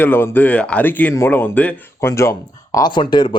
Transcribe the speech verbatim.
வந்து அறிக்கையின் மூலம் வந்து கொஞ்சம் ஆஃப் பண்ணிட்டே இருப்பார்.